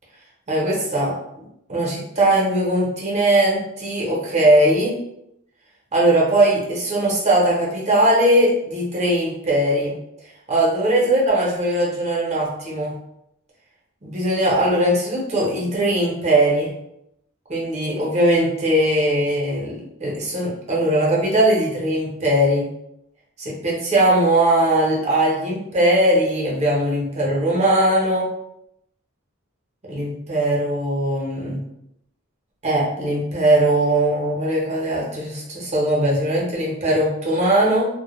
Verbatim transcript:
Eh, questa, una città in due continenti, ok. Allora, poi sono stata capitale di tre imperi. Allora, dovrei saperla, ma ci voglio ragionare un attimo. Bisogna, allora, innanzitutto i tre imperi. Quindi, ovviamente, eh, son- allora, la capitale di tre imperi. Se pensiamo al- agli imperi, abbiamo l'impero romano, l'impero, mm, eh, l'impero, quale, quale altro c'è c'è stato? Vabbè, sicuramente l'impero ottomano,